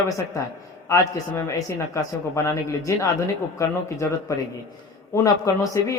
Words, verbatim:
आवश्यकता है। आज के समय में ऐसी नक्काशियों को बनाने के लिए जिन आधुनिक उपकरणों की जरूरत पड़ेगी, उन उपकरणों से भी